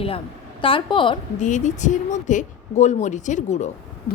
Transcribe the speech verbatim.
নিলাম। তারপর দিয়ে দিচ্ছি এর মধ্যে গোলমরিচের গুঁড়ো।